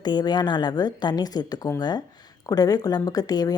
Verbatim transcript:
தேவையான அளவு தண்ணி சேர்த்துக்கோங்க. கூடவே குழம்புக்கு தேவையான